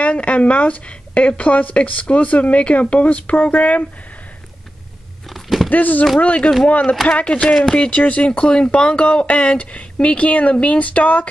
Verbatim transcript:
hand and mouse plus exclusive making a bonus program. This is a really good one. The packaging features including Bongo and Mickey and the Beanstalk.